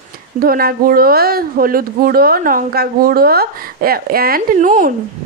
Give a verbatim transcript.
ধনা গুঁড়ো, হলুদ গুঁড়ো, লঙ্কা গুঁড়ো অ্যান্ড নুন।